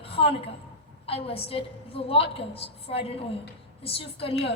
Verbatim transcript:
Hanukkah, I listed the latkes, fried in oil, the sufganiyot,